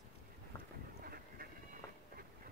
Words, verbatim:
(no speech)